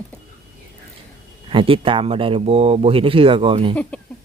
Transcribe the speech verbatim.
หาติดตามมาได้หรือโบโบเห็นได้คือก่อนนี่